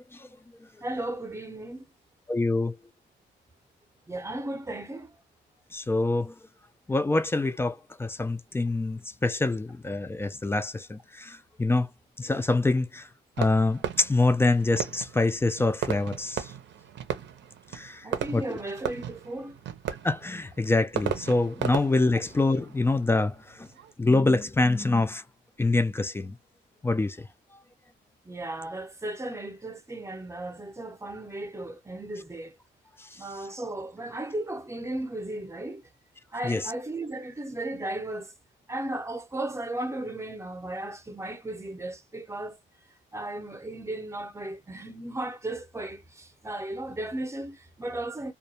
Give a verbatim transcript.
Hello, good evening. For you. Yeah, I'm good, thank you. So, what what shall we talk? Uh, something special uh, as the last session. You know, so, something uh, more than just spices or flavors. I think What you're referring to food. exactly? So now we'll explore. You know, the global expansion of Indian cuisine. What do you say? Yeah, that's such an interesting and uh, such a fun way to end this day. Uh, so when I think of Indian cuisine, right, I, Yes. I feel that it is very diverse. And uh, of course, I want to remain uh, biased to my cuisine just because I'm Indian, not by not just by uh, you know definition, but also